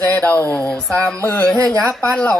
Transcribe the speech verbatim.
xe đầu xa mười hay nhá pan lẩu